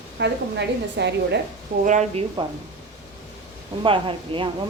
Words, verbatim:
அதுக்கு முன்னாடி இந்த சாரியோட ஓவரால் வியூ பாருங்கள். ரொம்ப அழகாக இருக்கு இல்லையா?